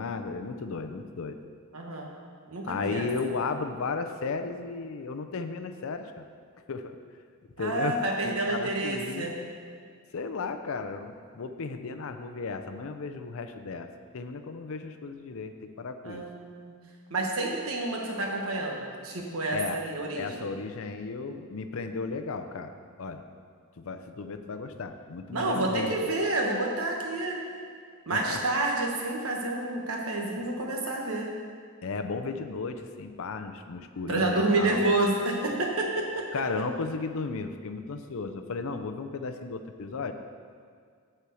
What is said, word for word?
nada, é muito doido, muito doido. Aham. Nunca vi Aí essa. eu abro várias séries e eu não termino as séries, cara. Entendeu? Ah, vai perdendo Acaba que, interesse. sei lá, cara, vou perdendo, ah, vou ver essa, amanhã eu vejo o resto dessa. Termina que eu não vejo as coisas direito, tem que parar com isso. Ah, mas sempre tem uma que você tá acompanhando. Tipo essa aí, É, essa Origem. origem aí eu, me prendeu legal, cara. Olha, tu vai, se tu ver, tu vai gostar. Muito Não, maneiro vou ter que mesmo. ver, vou botar aqui. Mais tarde, assim, fazendo um cafezinho, vou começar a ver. É bom ver de noite, assim, pá, no, no Pra já escurinho e dormir tal. nervoso. Cara, eu não consegui dormir, eu fiquei muito ansioso. Eu falei, não, vou ver um pedacinho do outro episódio.